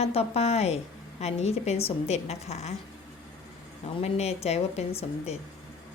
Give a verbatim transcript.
อันต่อไปอันนี้จะเป็นสมเด็จนะคะน้องไม่แน่ใจว่าเป็นสมเด็จ